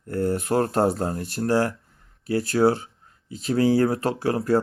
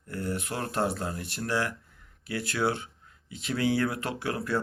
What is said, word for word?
e, soru tarzlarının içinde geçiyor. iki bin yirmi Tokyo Olimpiyat